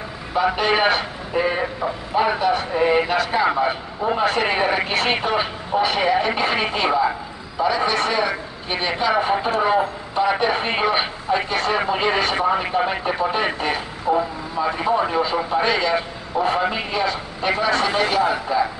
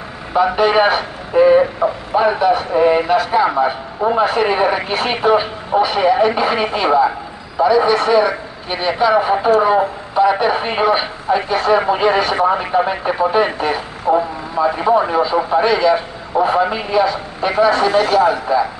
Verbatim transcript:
bandeiras eh, altas eh, nas camas, unha serie de requisitos, o sea, en definitiva, parece ser que de cara ao futuro, para ter fillos hai que ser mulleres económicamente potentes, ou matrimonios, ou parellas, ou familias de clase media alta.